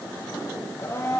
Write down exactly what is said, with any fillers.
(no speech)